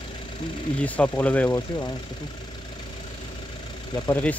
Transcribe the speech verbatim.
il y sera pour laver la voiture, hein, c'est tout. Il n'y a pas de risque.